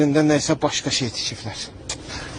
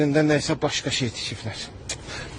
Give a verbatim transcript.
Będę najsa paska się,